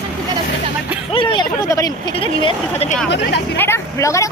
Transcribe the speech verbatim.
আমার